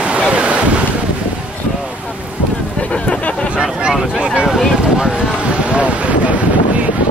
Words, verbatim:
Not honestly,